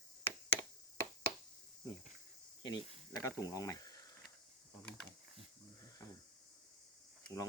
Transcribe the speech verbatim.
นี่แค่นี้แล้วก็ถุงรองใหม่ครับผมถุงรอง